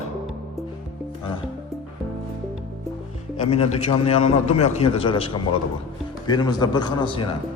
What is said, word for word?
Hə. Əminə dükanının yanına adım yaxın yerdə caylaşqan maladır bu. Birimizdə bir xanası yenə.